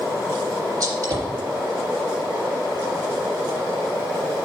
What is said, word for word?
(no speech)